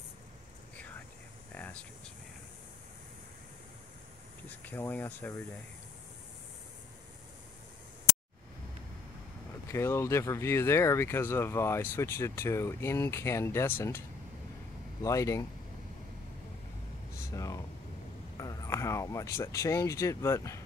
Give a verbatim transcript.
Goddamn bastards, man. Just killing us every day. Okay, a little different view there because of uh, I switched it to incandescent lighting. So I don't know how much that changed it, but